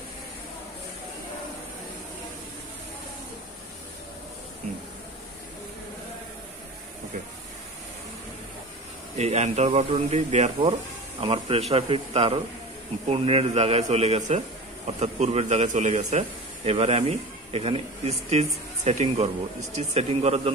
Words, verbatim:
ওকে, এই এন্টার বাটনটি দেওয়ার পর আমার প্রেসার ফিট তার পূর্ণের জায়গায় চলে গেছে, অর্থাৎ পূর্বের জায়গায় চলে গেছে। এবারে আমি এখানে স্টিচ সেটিং করব। স্টিচ সেটিং করার জন্য